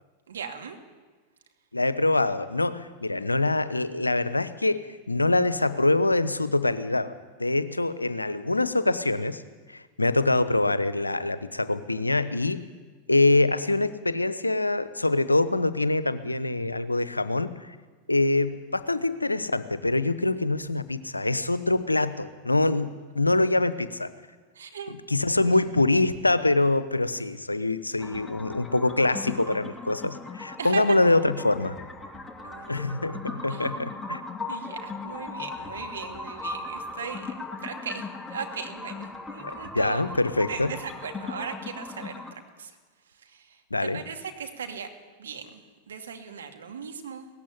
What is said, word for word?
Ya. La he probado. No, mira, no la, la verdad es que no la desapruebo en su totalidad. De hecho, en algunas ocasiones me ha tocado probar la, la pizza con piña y eh, ha sido una experiencia, sobre todo cuando tiene también eh, algo de jamón, eh, bastante interesante, pero yo creo que no es una pizza, es otro plato. No, no lo llamen pizza. Quizás soy muy purista, pero, pero sí, soy, soy un poco clásico para las cosas. Pongámoslo de otra forma. Ya, muy bien, muy bien, muy bien. Estoy. Ok, ok, bueno. Un Ya, punto de perfecto. desacuerdo. Ahora quiero saber otra cosa. ¿Te Dale, dale. parece que estaría bien desayunar lo mismo